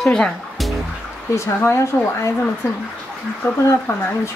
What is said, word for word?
是不是啊？李晨好像是我挨这么近，都不知道跑哪里去。